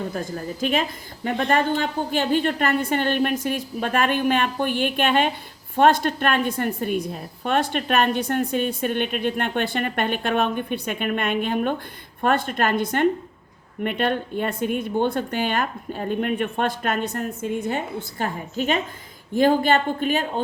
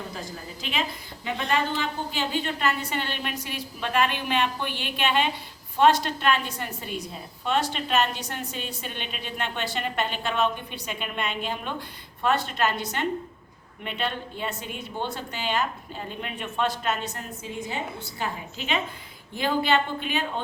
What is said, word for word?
पता चला जाए। ठीक है, मैं बता दूं आपको कि अभी जो ट्रांजिशन एलिमेंट सीरीज बता रही हूँ मैं आपको, ये क्या है, फर्स्ट ट्रांजिशन सीरीज है। फर्स्ट ट्रांजिशन सीरीज से रिलेटेड जितना क्वेश्चन है पहले करवाऊंगी, फिर सेकंड में आएंगे हम लोग। फर्स्ट ट्रांजिशन मेटल या सीरीज बोल सकते हैं आप, एलिमेंट जो फर्स्ट ट्रांजिशन सीरीज है उसका है। ठीक है, ये हो गया आपको क्लियर। और